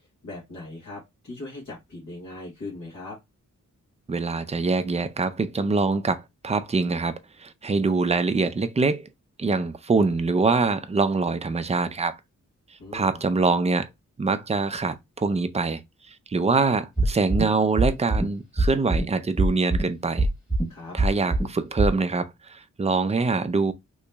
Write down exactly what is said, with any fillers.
แบบไหนครับที่ช่วยให้จับผิดได้ง่ายขึ้นไหมครับเวลาจะแยกแยะกราฟิกจำลองกับภาพจริงนะครับให้ดูรายละเอียดเล็กๆอย่างฝุ่นหรือว่าร่องรอยธรรมชาติครับอืมภาพจำลองเนี่ยมักจะขาดพวกนี้ไปหรือว่าแสงเงาและการเคลื่อนไหวอาจจะดูเนียนเกินไปครับถ้าอยากฝึกเพิ่มนะครับลองให้หาดู